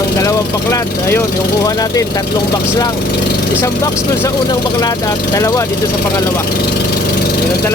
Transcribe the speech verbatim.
Ang dalawang baklad, ayun, yung kuha natin, tatlong box lang. Isang box dun sa unang baklad at dalawa dito sa pangalawa.